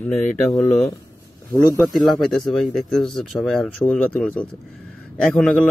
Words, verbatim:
আপনার এটা হলো হলুদ বাতি লাফাইতেছে ভাই, দেখতে সবাই, আর সবুজ বাতি চলছে। এখন গেল